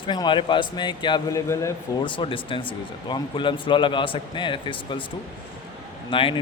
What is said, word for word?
इसमें हमारे पास में क्या अवेलेबल है, फोर्स और डिस्टेंस यूज़ है। तो हम कूलम्ब्स लॉ लगा सकते हैं, एफ इक्वल्स टू नाइन